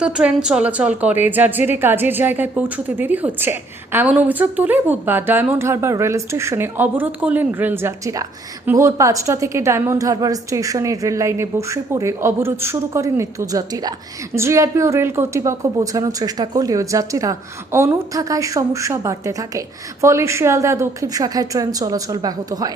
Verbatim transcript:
তো ট্রেন চলাচল করে, যার জেরে কাজের জায়গায় পৌঁছতে দেরি হচ্ছে। এমন অভিযোগ তুলে বুধবার ডায়মন্ড হারবার রেল স্টেশনে অবরোধ করলেন রেল যাত্রীরা। ভোর পাঁচটা থেকে ডায়মন্ড হারবার স্টেশনের রেল লাইনে বসে পড়ে অবরোধ শুরু করেন নিত্যযাত্রীরা। জিআরপি ও রেল কর্তৃপক্ষ বোঝানোর চেষ্টা করলেও যাত্রীরা অনড় থাকায় সমস্যা বাড়তে থাকে। ফলে শিয়ালদা দক্ষিণ শাখায় ট্রেন চলাচল ব্যাহত হয়।